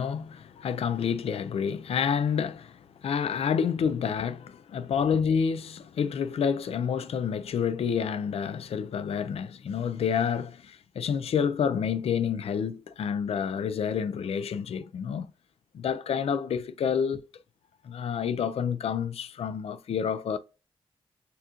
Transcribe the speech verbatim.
No, I completely agree. And uh, adding to that, apologies, it reflects emotional maturity and uh, self awareness. You know, they are essential for maintaining health and uh, resilient relationship. You know, that kind of difficult, uh, it often comes from a fear of a